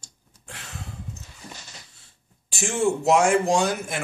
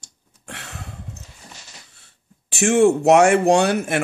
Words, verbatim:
two Y one and